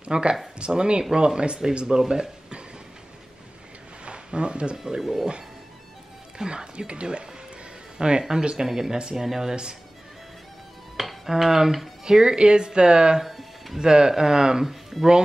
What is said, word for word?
Okay, so let me roll up my sleeves a little bit. Well, it doesn't really roll. Come on, you can do it. Okay, I'm just gonna get messy, I know this. Um, here is the, the um, roll